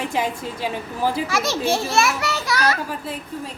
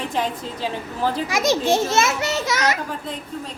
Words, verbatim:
চাইছে যেন একটু মজা করতে, এই জন্য হালকা পাতলা একটু